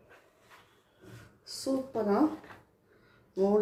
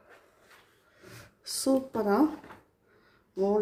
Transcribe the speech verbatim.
சூப்பராக